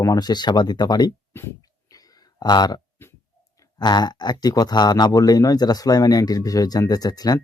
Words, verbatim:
মানুষের সেবা দিতে পারি। আর একটি কথা না বললেই নয়, যারা সুলাইমানি আংটির বিষয়ে জানতে চাচ্ছিলেন